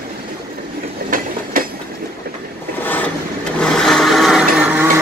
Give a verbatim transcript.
(no speech)